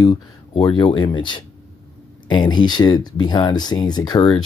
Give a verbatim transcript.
you or your image. And he should, behind the scenes, encourage